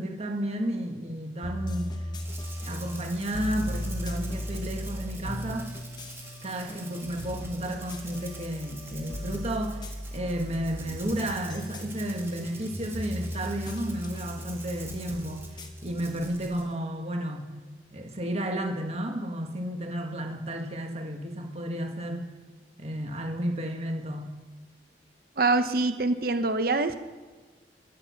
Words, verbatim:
También y, y tan acompañada, por ejemplo, a mí que estoy lejos de mi casa, cada vez que me puedo juntar con gente que, que disfruto, eh, me, me dura esa, ese beneficio, ese bienestar, digamos, me dura bastante tiempo y me permite como, bueno, eh, seguir adelante, ¿no? Como sin tener la nostalgia esa que quizás podría ser eh, algún impedimento. Wow, sí, te entiendo. Ya después